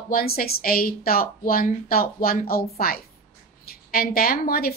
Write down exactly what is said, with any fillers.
one sixty-eight dot one dot one oh five and then modify